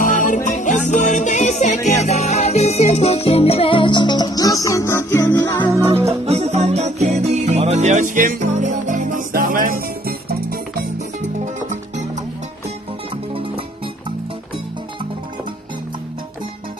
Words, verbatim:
Es fuerte y se queda, diciendo que mi pecho lo siento aquí en el alma. No hace falta que dirija. Ahora, девочки, дамы.